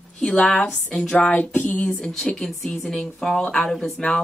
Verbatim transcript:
He laughs, and dried peas and chicken seasoning fall out of his mouth.